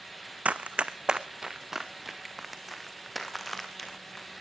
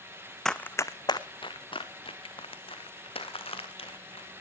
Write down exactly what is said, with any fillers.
(no speech)